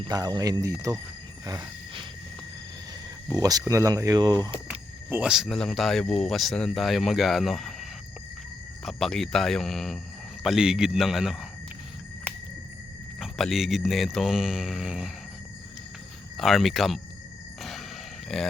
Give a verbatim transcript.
tao ngayon dito. Ah. Bukas ko na lang kayo. Bukas na lang tayo. Bukas na lang tayo mag-ano. Papakita yung paligid ng ano. Paligid na itong army camp. Ayan.